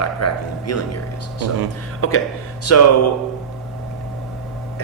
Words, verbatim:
cracking and peeling areas. So, mm-hmm. okay, so